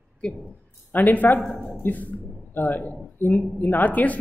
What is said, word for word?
Okay, and in fact, if uh, in in our case